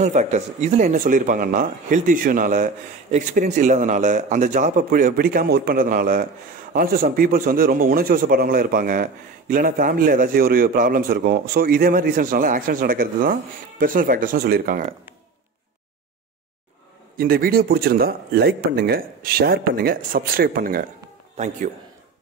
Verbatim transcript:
Factors இதில் என்ன சொல்லியிருப்பாங்கன்னா, health இஷ்யூனால, experience இல்லாதனால, அந்த ஜாப்பை பிடிக்காமல் ஒர்க் பண்ணுறதுனால, ஆல்சோ சம் பீப்புள்ஸ் வந்து ரொம்ப உணர்ச்சி வசப்படுறவங்களாக இருப்பாங்க, இல்லைனா ஃபேமிலியில் ஏதாச்சும் ஒரு ப்ராப்ளம்ஸ் இருக்கும். ஸோ இதே மாதிரி ரீசன்ஸ்னால ஆக்சிடென்ட்ஸ் நடக்கிறது தான் பர்சனல் ஃபேக்டர்ஸ்னு சொல்லியிருக்காங்க. இந்த வீடியோ பிடிச்சிருந்தா லைக் பண்ணுங்கள், ஷேர் பண்ணுங்கள், சப்ஸ்கிரைப் பண்ணுங்கள். தேங்க்யூ.